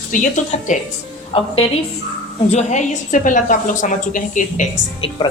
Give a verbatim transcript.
तो ये तो था टैक्स। अब टैरिफ जो है ये सबसे पहला तो आप लोग समझ चुके हैं कि टैक्स एक